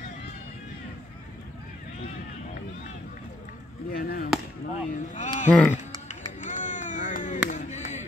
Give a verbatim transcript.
Yeah, I know. Lions.